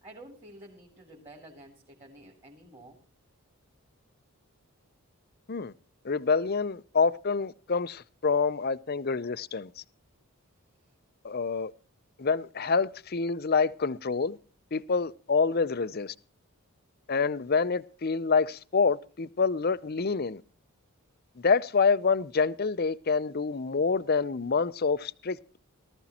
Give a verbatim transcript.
I don't feel the need to rebel against it any, anymore. Hmm. Rebellion often comes from, I think, resistance. Uh, when health feels like control, people always resist. And when it feels like sport, people le- lean in. That's why one gentle day can do more than months of strict.